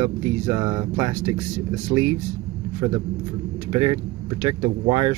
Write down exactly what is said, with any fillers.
up these uh, plastic sleeves for the for, to protect the wires